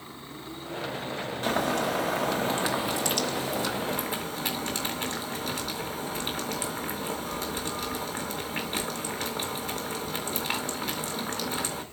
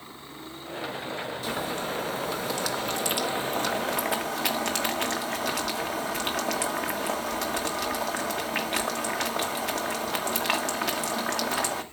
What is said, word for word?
(no speech)